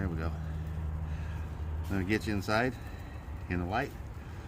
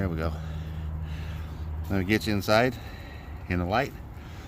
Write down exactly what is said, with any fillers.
There we go. Now it gets inside in the light.